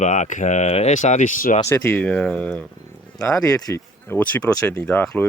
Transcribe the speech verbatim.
აქ ეს არის ასეთი არის ერთი ოცი პროცენტი დაახლოებით